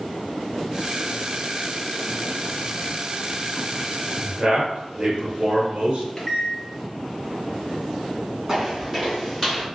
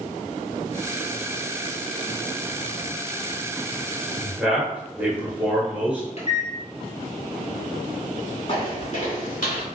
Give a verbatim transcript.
In fact, they perform most